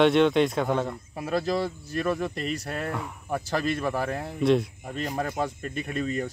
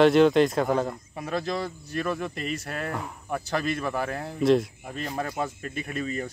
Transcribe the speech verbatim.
Zero तेईस कैसा लगा? पंद्रह जो जीरो जो तेईस है अच्छा बीज बता रहे हैं जी। अभी हमारे पास पेडी खड़ी हुई है।